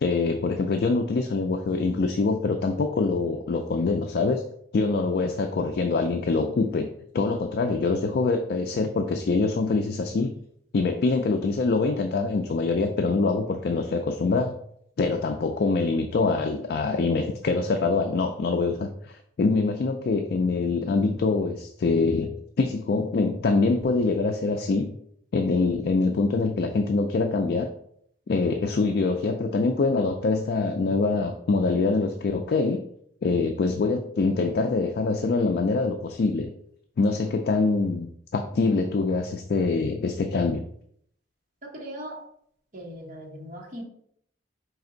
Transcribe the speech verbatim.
Eh, por ejemplo, yo no utilizo un lenguaje inclusivo, pero tampoco lo, lo condeno, ¿sabes? Yo no voy a estar corrigiendo a alguien que lo ocupe. Todo lo contrario, yo los dejo ver- eh, ser porque si ellos son felices así y me piden que lo utilice, lo voy a intentar en su mayoría, pero no lo hago porque no estoy acostumbrado. Pero tampoco me limito al, a- y me quedo cerrado al no, no lo voy a usar. Eh, Me imagino que en el ámbito este, físico eh, también puede llegar a ser así en el, en el punto en el que la gente no quiera cambiar eh, su ideología, pero también pueden adoptar esta nueva modalidad en los que, ok, eh, pues voy a intentar de dejar de hacerlo en la manera de lo posible. No sé qué tan factible tú veas este, este cambio. Yo creo que lo del lenguaje